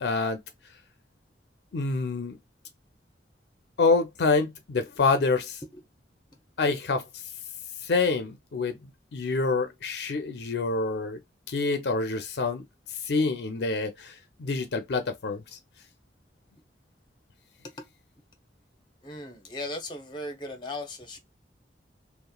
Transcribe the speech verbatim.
at mm, all time the fathers I have same with your sh- your kid or your son see in the digital platforms. Mm, yeah, that's a very good analysis.